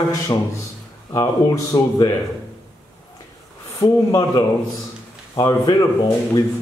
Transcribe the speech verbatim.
actions are also there. Four models are available with